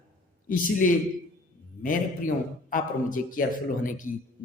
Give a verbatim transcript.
इसलिए मेरे प्रियो, आप मुझे केयरफुल होने की